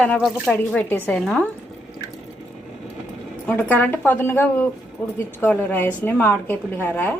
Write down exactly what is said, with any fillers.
శనగపప్పు కడిగి పెట్టేసాను. ఉడకాలంటే పొద్దునగా ఉడికించుకోవాలి రైస్ని. మామిడికాయ పులిహోర